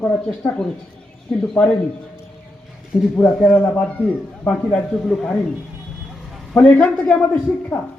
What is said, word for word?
করার চেষ্টা করেছে কিন্তু পারেনি। ত্রিপুরা কেরালা বাদ দিয়ে বাকি রাজ্যগুলো পারেনি। ফলে এখান থেকে আমাদের শিক্ষা